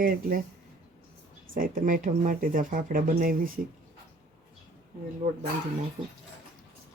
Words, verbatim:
એટલે સાતમ આઠમ માટે જ ફાફડા બનાવી છે. લોટ બાંધી નાખું.